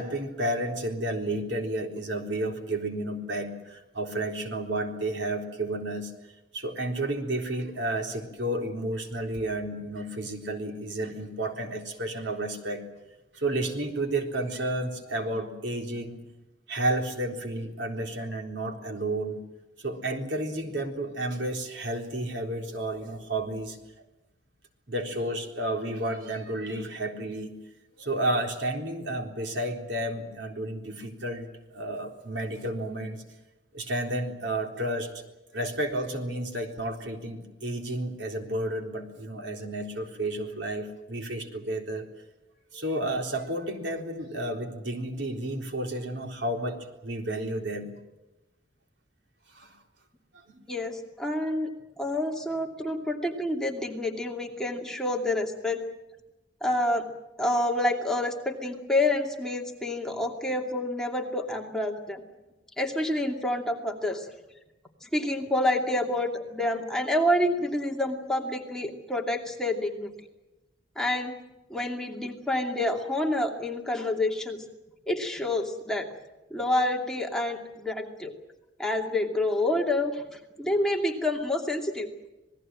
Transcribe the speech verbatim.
Helping parents in their later year is a way of giving you know back a fraction of what they have given us. So ensuring they feel uh, secure emotionally and you know physically is an important expression of respect. So listening to their concerns about aging helps them feel understand and not alone. So encouraging them to embrace healthy habits or you know hobbies that shows uh, we want them to live happily. So, uh, standing uh, beside them uh, during difficult uh, medical moments, strengthen uh, trust. Respect also means like not treating aging as a burden, but you know as a natural phase of life we face together. So, uh, supporting them with uh, with dignity reinforces you know how much we value them. Yes, and also through protecting their dignity, we can show their respect. Uh, uh, like uh, respecting parents means being uh, careful never to embarrass them, especially in front of others. Speaking politely about them and avoiding criticism publicly protects their dignity. And when we define their honor in conversations, it shows that loyalty and gratitude. As they grow older, they may become more sensitive,